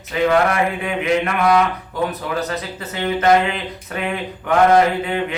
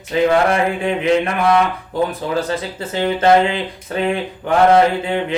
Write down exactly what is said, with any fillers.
श्री वाराही देव्यै नमः। ओम षोडश शक्ति सेवितायै श्री वाराही देव्यै